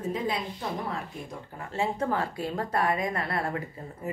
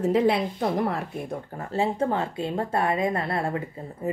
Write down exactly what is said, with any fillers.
ഇതിൻ്റെ ലെങ്ത്ത് ഒന്ന് മാർക്ക് ചെയ്ത് കൊടുക്കണം. ലെങ്ത്ത് മാർക്ക് ചെയ്യുമ്പോൾ താഴെ നിന്നാണ് അളവെടുക്കുന്നത്